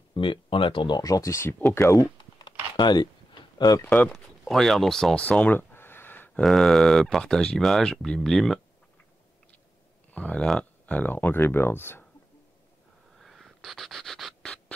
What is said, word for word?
Mais en attendant, j'anticipe au cas où. Allez, hop, hop, regardons ça ensemble. Euh, partage d'image, blim blim. Voilà, alors Angry Birds.